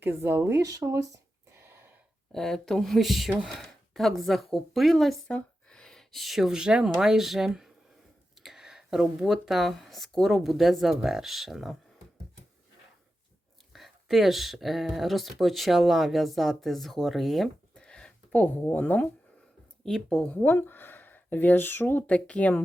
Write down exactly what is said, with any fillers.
залишилось, тому що так захопилася, що вже майже робота скоро буде завершена. Теж розпочала в'язати згори погоном, і погон в'яжу таким